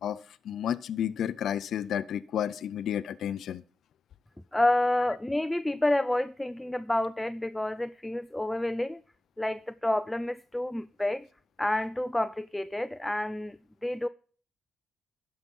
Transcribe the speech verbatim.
of much bigger crisis that requires immediate attention. Uh, maybe people avoid thinking about it because it feels overwhelming, like the problem is too big and too complicated, and they don't